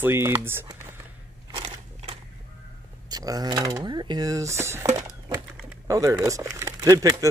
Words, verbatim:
leads. Uh, where is... Oh, there it is. Did pick this